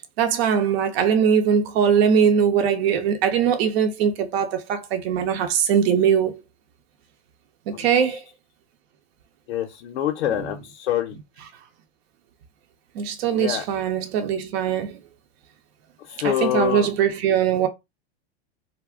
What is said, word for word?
That's why I'm like, ah, let me even call, let me know what are you even. I did not even think about the fact that you might not have sent the mail. Okay, Yes, noted, and I'm sorry. it's totally Yeah. fine. It's totally fine. I think I'll So just brief you on what.